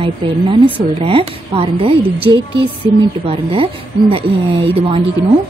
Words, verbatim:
இப்போ என்னன்னு சொல்கிறேன் பாருங்கள். இது ஜேகே சிமெண்ட் பாருங்கள். இந்த இது வாங்கிக்கணும்.